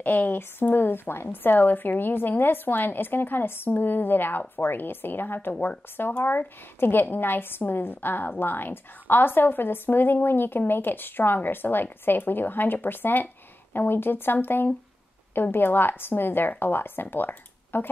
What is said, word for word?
a smooth one. So if you're using this one, it's going to kind of smooth it out for you, so you don't have to work so hard to get nice smooth uh, lines. Also, for the smoothing one, you can make it stronger. So like, say if we do one hundred percent and we did something, it would be a lot smoother, a lot simpler.